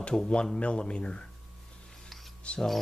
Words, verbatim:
to one millimeter. So